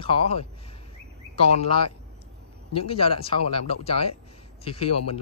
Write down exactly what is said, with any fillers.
khó thôi. Còn lại những cái giai đoạn sau mà làm đậu trái ấy, thì khi mà mình